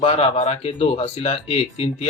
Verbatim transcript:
बारह बारह के दो हासिला एक, तीन तिया